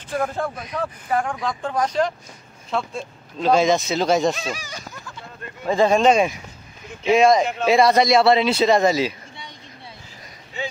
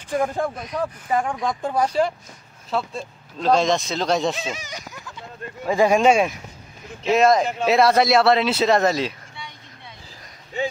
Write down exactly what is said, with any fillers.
সব সব কাকার গর্তের পাশে সব লুকাই যাচ্ছে লুকাই যাচ্ছে ওই দেখেন দেখেন এ রাজালি আবার নিচে রাজালি